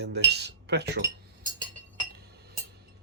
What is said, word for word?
in this petrol.